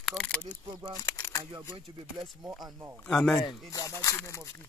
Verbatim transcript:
come for this program and you are going to be blessed more and more. Amen. In the mighty name of Jesus.